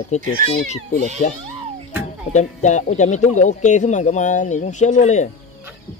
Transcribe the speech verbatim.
thế chế cô chỉ tôi là thế,จะจะจะไม่ตุ้งก็โอเคสมัยก็มาหนีตรงเชี่ยวเลย